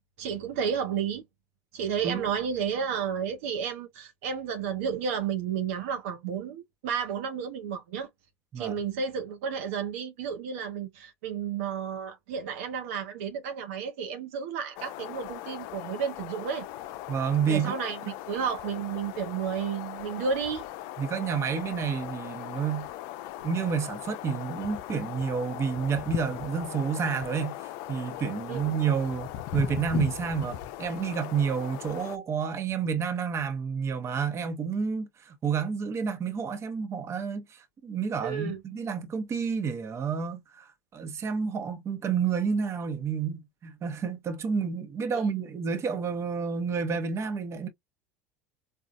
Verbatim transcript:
Chị cũng thấy hợp lý. Chị thấy em Ừ. nói như thế là ấy thì em em dần dần ví dụ như là mình mình nhắm là khoảng bốn ba bốn năm nữa mình mở nhá, thì Vâng. mình xây dựng mối quan hệ dần đi, ví dụ như là mình mình ờ, hiện tại em đang làm em đến được các nhà máy ấy, thì em giữ lại các cái nguồn thông tin của mấy bên tuyển dụng ấy, Vâng, để vì sau này mình phối hợp mình mình tuyển người mình đưa đi. vì các nhà máy bên này thì nó nghiêng về sản xuất thì cũng tuyển nhiều, vì Nhật bây giờ dân số già rồi ấy, thì tuyển Ừ. nhiều người Việt Nam mình sang, mà em đi gặp nhiều chỗ có anh em Việt Nam đang làm nhiều, mà em cũng cố gắng giữ liên lạc với họ xem họ mới cả Ừ. liên lạc với công ty để ờ, xem họ cần người như nào để mình tập trung, mình biết đâu mình lại giới thiệu người về Việt Nam mình lại được.